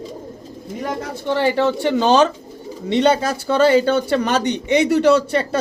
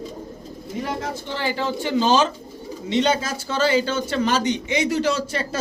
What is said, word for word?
নীলা কাজ করা এটা হচ্ছে নর, নীলা কাজ করা এটা হচ্ছে মাদি। এই দুটো হচ্ছে একটা